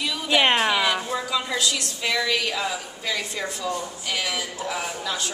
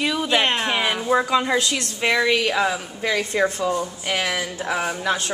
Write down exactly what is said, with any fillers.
you that yeah. can work on her. She's very, um, very fearful and um, not sure